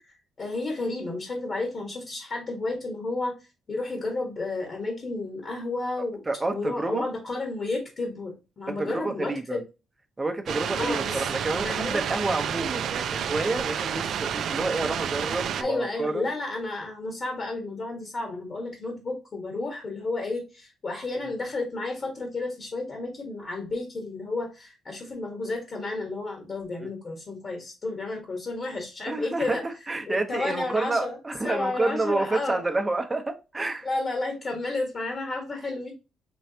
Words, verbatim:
آآ هي غريبة مش هاكدب عليك، أنا ما شُفتش حد هوايته إن هو يروح يجرّب آآ أماكن قهوة أ و ت آه ويقع التجربة ويقعد يقارن ويكتب و أنا التجربة باجرّب غريبة، وباكتب. هو هي كتجربة غريبة الصراحة، لكن أنا باحب القهوة عمومًا يعني كهواية، لكن مش مش اللي هو إيه أروح أجرّب أيوه، أيوه، لا، وأقارن. لأ، أنا أنا صعب أوي، الموضوع عندي صعب، أنا باقول لك notebook وباروح واللي هو إيه، وأحيانًا دخلت معايا فترة كده في شوية أماكن على الbakery اللي هو أشوف المخبوزات كمان، اللي هو دول إمم. بيعملوا croissant كويس، دول بيعملوا croissant وِحِش، مش عارف إيه كده، يعني أنتِ تمانية من المقارنة عشرة، سبعة من المقارنة ما عشرة، وقفتش عند آه. القهوة. لا، لا، لأ، كمّلت معانا حبّة حلوين.